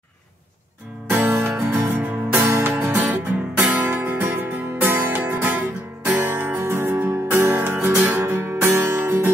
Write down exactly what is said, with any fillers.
(no speech)